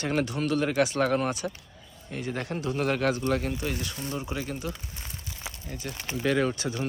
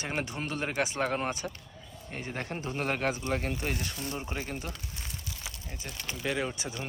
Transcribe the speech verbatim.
এখানে ধুন্দুলের গাছ লাগানো আছে। এই যে দেখেন ধুন্দুলের গাছগুলো কিন্তু এই যে সুন্দর করে কিন্তু এই যে বেড়ে উঠছে।